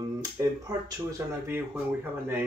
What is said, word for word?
In part two is gonna be when we have a name.